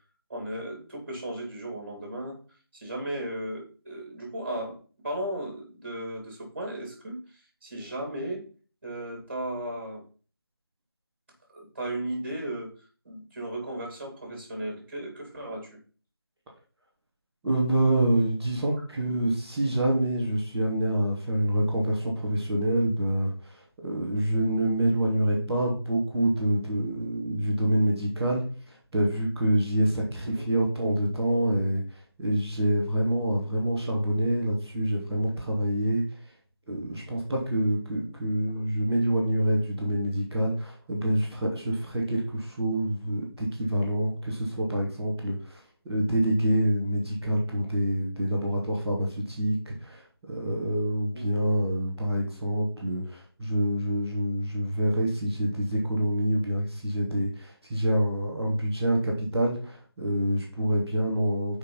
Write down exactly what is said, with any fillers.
On, heu, tout peut changer du jour au lendemain. Si jamais, heu heu, du coup, ah, parlant de de ce point, est-ce que si jamais, heu, tu as tu as une idée, heu, d'une reconversion professionnelle, que que feras-tu? Heu, bah, heu, disons que si jamais je suis amené à faire une reconversion professionnelle, ben, heu, je ne m'éloignerai pas beaucoup de de du domaine médical, bah, vu que j'y ai sacrifié autant de temps et et j'ai vraiment, vraiment charbonné là-dessus, j'ai vraiment travaillé. Heu, je pense pas que que que je m'éloignerai du domaine médical. Heu, ben, je ferai je ferai quelque chose, d'équivalent, que ce soit par exemple, heu, délégué médical pour des des laboratoires pharmaceutiques, heu, ou bien, heu, par exemple, je je je je verrai si j'ai des économies ou bien si j'ai des si j'ai un un budget, un capital, heu, je pourrais bien en